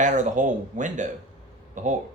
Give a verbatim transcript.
shatter the whole window, the whole